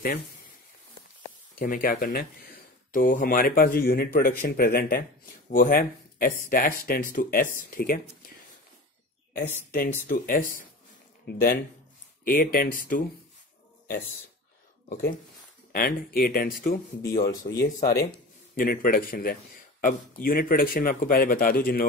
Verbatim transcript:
हैं कि हमें क्या करना है। तो हमारे पास जो यूनिट प्रोडक्शन प्रेजेंट है वो है S dash tends to S, ठीक है, S tends to S, then A tends to S, okay, and A tends to be also. ये सारे यूनिट प्रोडक्शन है। अब यूनिट प्रोडक्शन में आपको पहले बता दूं, जिन लोगों